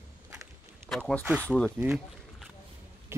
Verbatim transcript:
Tá com as pessoas aqui.